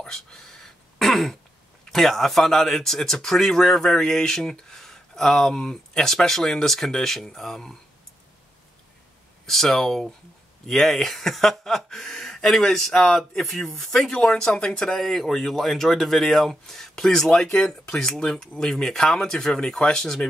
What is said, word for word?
dollars. Yeah, I found out it's it's a pretty rare variation, um, especially in this condition. Um, so, yay. Anyways, uh, if you think you learned something today or you enjoyed the video, please like it. Please leave, leave me a comment if you have any questions. Maybe